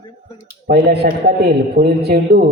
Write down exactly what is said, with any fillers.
पहिल्या षटकातील पुढील चेंडू